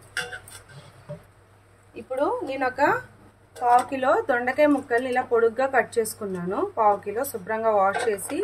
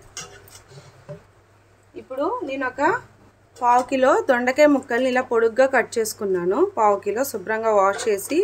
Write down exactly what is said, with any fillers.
ఇప్పుడు నేను ఒక పావు కిలో దొండకాయ ముక్కల్ని ఇలా పొడుగ్గా కట్ చేసుకున్నాను. పావు కిలో శుభ్రంగా వాష్ చేసి